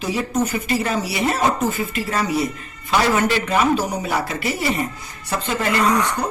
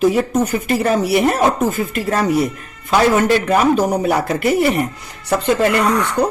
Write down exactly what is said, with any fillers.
तो ये दो सौ पचास ग्राम ये है और दो सौ पचास ग्राम ये, पाँच सौ ग्राम दोनों मिलाकर के ये हैं। सबसे पहले हम इसको